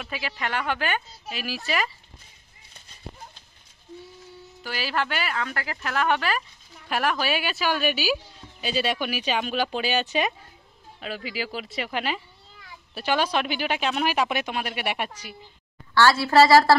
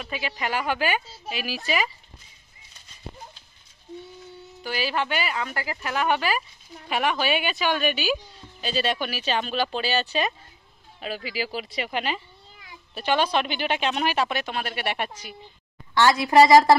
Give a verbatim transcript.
থেকে ফেলা হবে এই নিচে। তো এইভাবে আমটাকে ফেলা হবে, ফেলা হয়ে গেছে অলরেডি। এই যে দেখো নিচে আমগুলো পড়ে আছে, আরও ভিডিও করছে ওখানে। তো চলো শর্ট ভিডিওটা কেমন হয় তারপরে তোমাদেরকে দেখাচ্ছি। আজ ইফরাজ আর তার